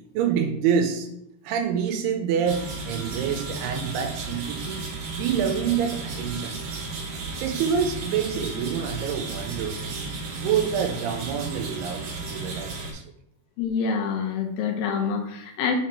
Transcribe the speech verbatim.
You did this. And we sit there, embraced and but secretly we loving that attention. Festivals brings everyone under one roof. Both the drama and the love together. Yeah, the drama. And